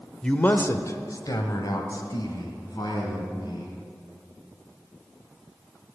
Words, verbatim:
You mustn't, stammered out Stevie violently.